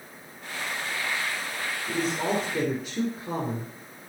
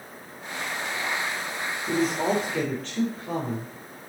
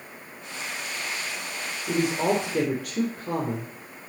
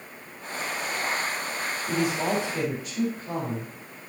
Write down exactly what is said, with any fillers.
It is altogether too common